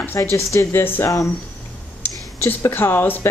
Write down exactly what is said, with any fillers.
I just did this um, just because, but